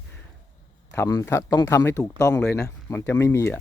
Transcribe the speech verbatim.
ทำถ้าต้องทำให้ถูกต้องเลยนะมันจะไม่มีอ่ะ